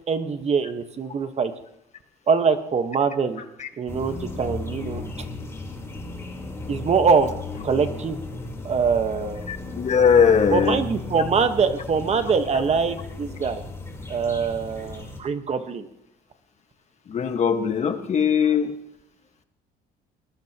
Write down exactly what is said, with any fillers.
end the year in a single fight. Unlike for Marvel, you know, they can, you know, it's more of collective. Uh, but Yeah. mind you, for Marvel, for Marvel, I like this guy, uh, Green Goblin. Green Goblin. Okay.